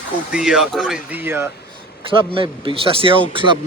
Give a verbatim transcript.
called the uh, called it the uh, Club Med Beach. That's the old Club